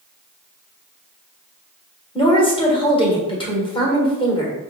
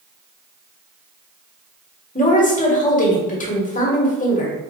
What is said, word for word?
Nora stood holding it between thumb and finger.